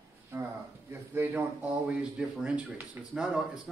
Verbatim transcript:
uh, if they don't always differentiate. So it's not, it's not